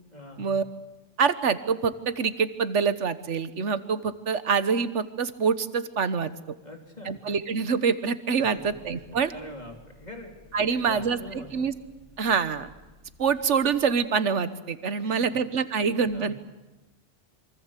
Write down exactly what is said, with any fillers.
मग अर्थात तो फक्त क्रिकेटबद्दलच वाचेल किंवा तो फक्त आजही फक्त स्पोर्ट्सचंच पान वाचतो. त्या अच्छा. पलीकडे तो पेपरात काही वाचत नाही. पण अरे बापरे! खरं आणि हे फार माझं असं चांगलं आहे, की मी वाटलं. हां, स्पोर्ट्स सोडून सगळी पानं वाचते. कारण मला त्यातला काही गंध नाही.